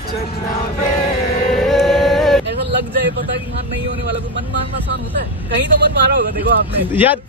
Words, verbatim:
ऐसा लग जाए पता कि हाँ नहीं होने वाला, तो मन मारना आसान होता है। कहीं तो मन मारा होगा देखो आपने यार।